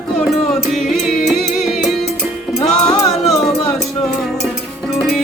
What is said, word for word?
কোনদিন ভালোবাসো